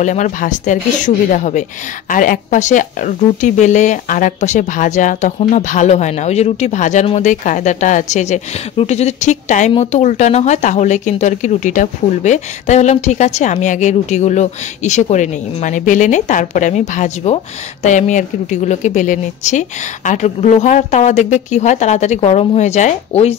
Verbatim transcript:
বলে আমার ভাজতে আর কি সুবিধা হবে। আর এক পাশে রুটি বেলে আর এক পাশে ভাজা তখন না ভালো হয় না। ওই যে রুটি ভাজার মধ্যে কায়দাটা আছে যে রুটি যদি ঠিক টাইম মতো উল্টানো হয় তাহলে কিন্তু আর কি রুটিটা ফুলবে। তাই বললাম ঠিক আছে আমি আগে রুটিগুলো ইসে করে নিই, মানে বেলে নিই, তারপরে আমি ভাজবো। তাই আমি আর কি রুটিগুলোকে বেলে নিচ্ছি। আর লোহার তাওয়া দেখবে কি হয় তাড়াতাড়ি গরম হয়ে যায়। ওই